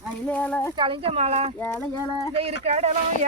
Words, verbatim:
அயில இலை கழிஞ்ச மலை இலை இலை இருக்காடலாம்